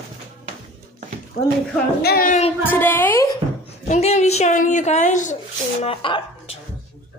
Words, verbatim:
Let me come. And today, I'm going to be showing you guys my art.